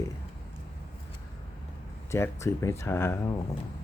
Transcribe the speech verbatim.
แจ็คถือไม้เท้า